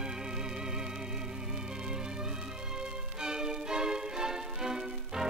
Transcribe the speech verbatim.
(no speech)